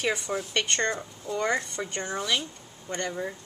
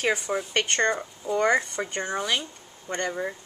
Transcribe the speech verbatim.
here for a picture or for journaling, whatever.